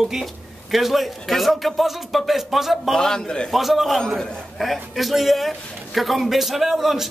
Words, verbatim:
Aquí, que és, la, que és el que posa els papers, posa balandre, posa balandre. Eh? És la idea que, com bé sabeu, doncs,